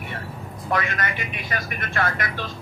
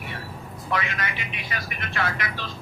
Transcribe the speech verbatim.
और United Nations के जो चार्टर थे